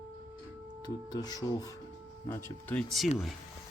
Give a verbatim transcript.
Тут то шов начебто і цілий.